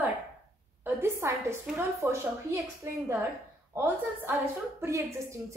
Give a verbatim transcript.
But uh, this scientist, Rudolf Virchow, he explained that all cells arise from pre-existing cells.